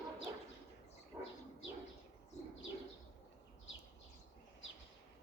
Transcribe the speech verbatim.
(no speech)